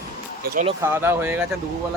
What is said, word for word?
তো চলো খাওয়া দাওয়া হয়ে গেছে দুপুরবেলা